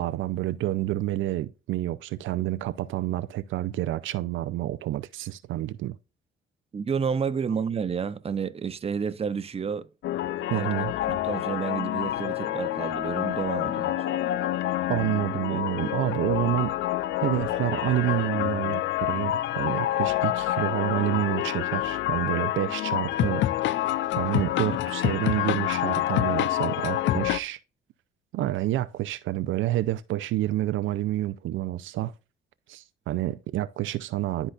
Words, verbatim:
Ardından böyle döndürmeli mi yoksa kendini kapatanlar tekrar geri açanlar mı otomatik sistem gibi mi? Yo, normal böyle manuel ya. Hani işte hedefler düşüyor. Hı Herkes hı. tuttuktan sonra ben gidip hedefleri tekrar kaldırıyorum. Devam ediyoruz. Anladım anladım. Abi o zaman hedefler alüminyumdan yaptırılır. Hani yaklaşık iki kilo falan alüminyum çeker. Hani böyle beş çarpı hani dört seriden yirmi tane mesela altmış. Aynen yaklaşık hani böyle hedef başı yirmi gram alüminyum kullanılsa hani yaklaşık sana abi